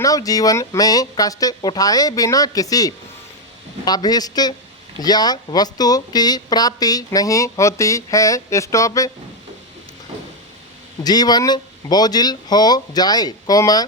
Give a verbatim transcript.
मानव जीवन में कष्ट उठाए बिना किसी अभीष्ट या वस्तु की प्राप्ति नहीं होती है। स्टॉप जीवन बोझिल हो जाए कोमा